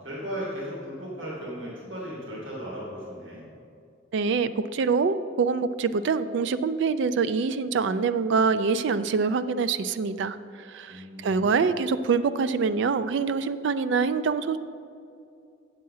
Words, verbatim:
결과에 계속 불복할 경우엔 추가적인 절차도 알아보고 싶네. 네, 복지로 보건복지부 등 공식 홈페이지에서 이의신청 안내문과 예시 양식을 확인할 수 있습니다. 결과에 음. 계속 불복하시면요, 행정심판이나 행정소